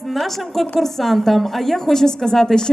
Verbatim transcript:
нашим конкурсантам. А я хочу сказати, що